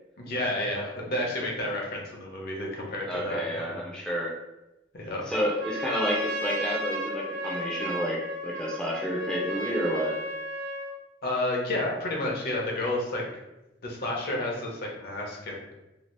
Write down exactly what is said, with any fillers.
Yeah, yeah. They actually make that reference in the movie. They compare it to that. Okay, yeah, I'm sure. Yeah. So it's kind of like it's like that, but is it like a combination of like like a slasher type movie or what? Uh, yeah, pretty much. Yeah, the girl is like the slasher has this like mask and